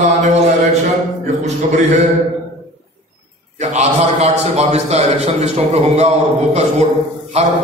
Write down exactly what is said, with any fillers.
आने वाला इलेक्शन ये खुशखबरी है कि आधार कार्ड से वाबस्ता इलेक्शन लिस्टों पे होगा और बोकस वोट हर